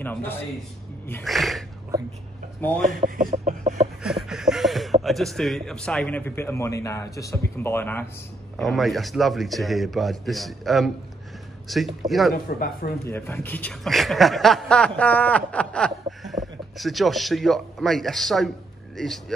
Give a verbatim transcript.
You know, I'm just... It's mine. I just do, I'm saving every bit of money now, just so we can buy an house. Oh, know? Mate, that's lovely to yeah. hear, bud. This, yeah. um, so, you know... Enough for a bathroom? Yeah, thank you, Josh. So, Josh, so you're... Mate, that's so... It's,